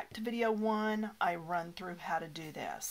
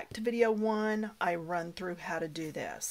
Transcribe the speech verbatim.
Video one, I run through how to do this.